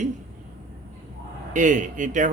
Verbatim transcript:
এ, এটা